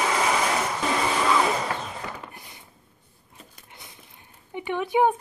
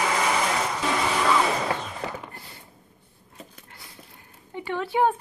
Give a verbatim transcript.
I told you I was